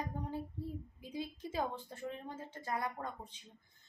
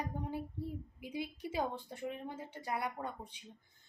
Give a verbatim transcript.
একদম মানে কি বিধিবিক্ষিত অবস্থা, শরীরের মধ্যে একটা জ্বালা পোড়া করছিল।